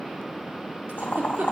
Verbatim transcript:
(no speech)